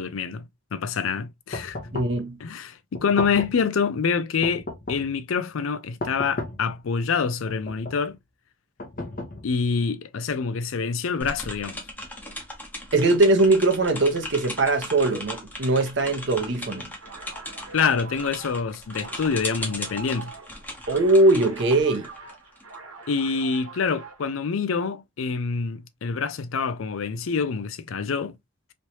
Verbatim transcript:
durmiendo, no pasa nada. Y cuando me despierto veo que el micrófono estaba apoyado sobre el monitor y, o sea, como que se venció el brazo, digamos. Es que tú tienes un micrófono entonces que se para solo, ¿no? No está en tu audífono. Claro, tengo esos de estudio, digamos, independientes. Uy, ok. Y claro, cuando miro, eh, el brazo estaba como vencido, como que se cayó.